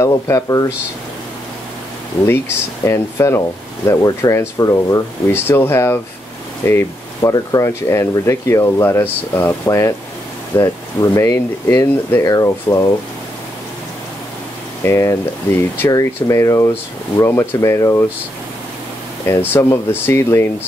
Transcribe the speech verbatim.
Yellow peppers, leeks, and fennel that were transferred over. We still have a buttercrunch and radicchio lettuce uh, plant that remained in the Aeroflow, and the cherry tomatoes, Roma tomatoes, and some of the seedlings